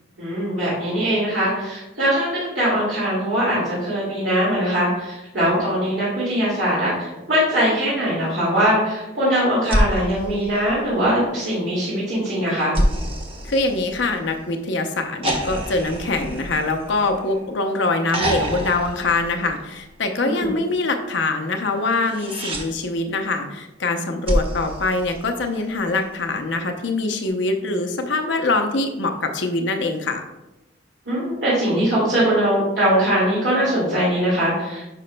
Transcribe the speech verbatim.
อืมแบบนี้นี่เองนะคะแล้วถ้าเลือกดาวอังคารเพราะว่าอาจจะเคยมีน้ำอะนะคะแล้วตอนนี้นักวิทยาศาสตร์อะมั่นใจแค่ไหนแล้วคะว่าบนดาวอังคารอะยังมีน้ำหรือว่าสิ่งมีชีวิตจริงๆอะคะคืออย่างนี้ค่ะนักวิทยาศาสตร์เนี่ยก็เจอน้ำแข็งนะคะแล้วก็พบร่องรอยน้ำเหลวบนดาวอังคารนะคะแต่ก็ยังไม่มีหลักฐานนะคะว่ามีสิ่งมีชีวิตนะคะการสำรวจต่อไปเนี่ยก็จะเน้นหาหลักฐานนะคะที่มีชีวิตหรือสภาพแวดล้อมที่เหมาะกับชีวิตนั่นเองค่ะ อืมแต่สิ่งที่เขาเจอบนดาวดาวอังคารนี้ก็น่าสนใจดีนะคะ